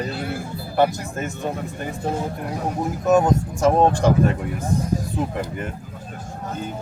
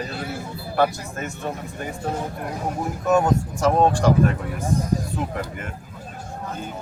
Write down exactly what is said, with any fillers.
Jeżeli patrzeć z tej strony i z tej strony, to ogólnikowo całokształt tego jest super, nie? I